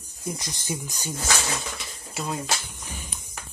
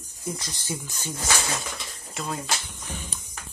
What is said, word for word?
interesting things they're doing.